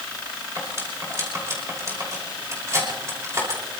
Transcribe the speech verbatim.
(no speech)